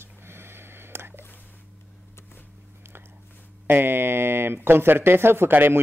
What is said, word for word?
Eh, con certeza eu ficarei moi